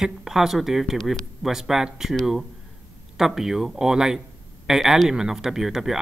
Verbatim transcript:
take partial derivative with respect to w, or like a element of w, w